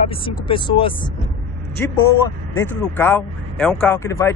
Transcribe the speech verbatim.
Cabe cinco pessoas de boa dentro do carro. É um carro que ele vai